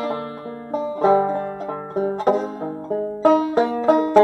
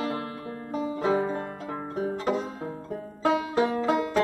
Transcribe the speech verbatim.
(no speech)